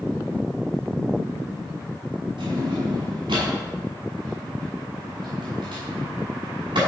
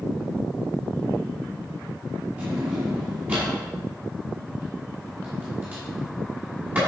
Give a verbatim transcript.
(no speech)